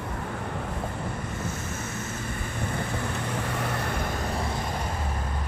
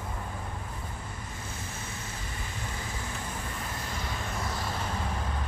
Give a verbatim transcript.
(no speech)